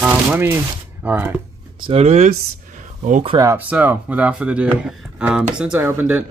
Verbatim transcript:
Um, let me, all right, so this, oh crap. So without further ado, um, since I opened it,